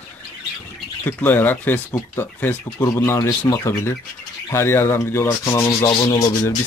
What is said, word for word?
tıklayarak Facebook'ta Facebook grubundan resim atabilir. Her yerden videolar kanalımıza abone olabilir. Bir